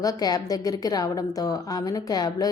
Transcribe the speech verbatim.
cab దగ్గరికి రావడంతో ఆమెను క్యాబ్లో